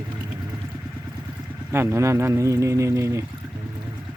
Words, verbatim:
นั่นนั่นนั่นนี่นี่นี่นี่นี่